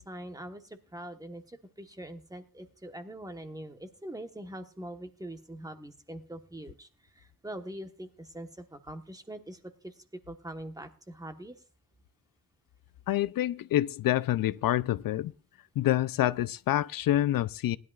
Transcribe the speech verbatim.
sign, I was so proud and I took a picture and sent it to everyone I knew. It's amazing how small victories in hobbies can feel huge. Well, do you think the sense of accomplishment is what keeps people coming back to hobbies? I think it's definitely part of it. The satisfaction of seeing